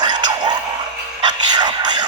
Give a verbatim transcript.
Beat one, a champion.